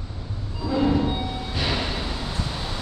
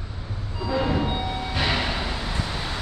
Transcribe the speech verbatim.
(no speech)